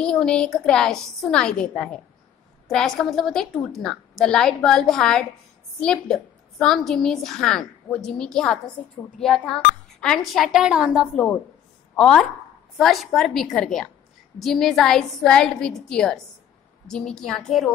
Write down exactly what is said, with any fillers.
उन्हें एक क्रैश सुनाई देता है। क्रैश का मतलब होता है टूटना। The light bulb had slipped from Jimmy's hand, वो जिमी के हाथों से छूट गया था। And shattered on the floor, और फर्श पर बिखर गया। Jimmy's eyes swelled with tears, Jimmy की आंखें रो